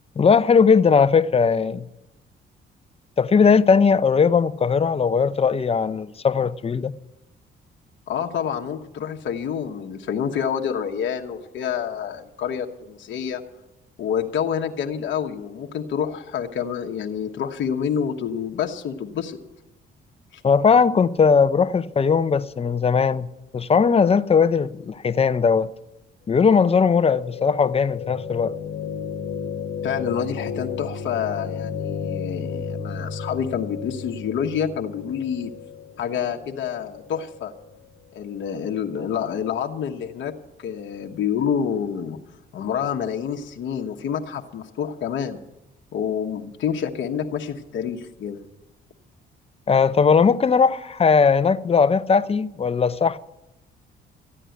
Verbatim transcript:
لا، حلو جدا على فكرة يعني. طب في بدائل تانية قريبة من القاهرة لو غيرت رأيي عن السفر الطويل ده؟ اه طبعا ممكن تروح الفيوم. الفيوم فيها وادي الريان وفيها القرية التونسية، والجو هناك جميل قوي. وممكن تروح كمان، يعني تروح في يومين وت- وبس وتتبسط. أنا فعلا كنت بروح الفيوم بس من زمان، بس عمري ما نزلت وادي الحيتان دوت. بيقولوا منظره مرعب بصراحة وجامد في نفس الوقت. فعلا وادي الحيتان تحفة. يعني أنا أصحابي كانوا بيدرسوا الجيولوجيا كانوا بيقولوا لي حاجة كده تحفة. ال- ال- العظم اللي هناك آه، بيقولوا عمرها ملايين السنين، وفي متحف مفتوح كمان، وبتمشي كأنك ماشي في التاريخ كده. آه طب أنا ممكن أروح آه هناك بالعربية بتاعتي ولا صح؟